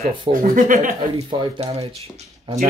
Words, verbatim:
Got forward, eighty-five damage. And